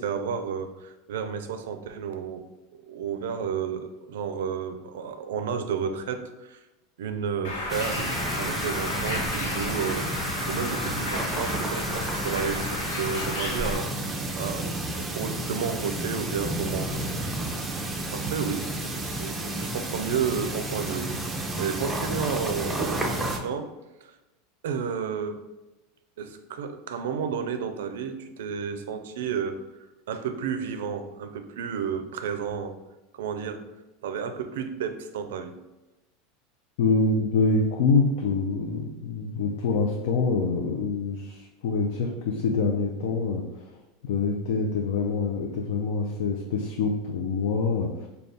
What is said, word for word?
c'est avoir euh, vers mes soixantaines ou, ou vers, euh, genre, euh, en âge de retraite, une euh, ferme avec des enfants où euh, peut-être ma femme pourrait, euh, on va dire, euh, euh, au- de mon côté ou bien de mon... Après, oui, je comprends mieux euh, ton point de vue. Et continuons euh, la discussion. Euh, Est-ce que- qu'à un moment donné dans ta vie, tu t'es senti euh, un peu plus vivant, un peu plus euh, présent, comment dire, tu avais un peu plus de peps dans ta vie? Euh, ben écoute, euh, pour l'instant, euh, je pourrais dire que ces derniers temps euh, ben, étaient, étaient vraiment, étaient vraiment assez spéciaux pour moi.